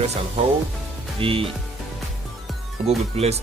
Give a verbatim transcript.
press and hold the Google Play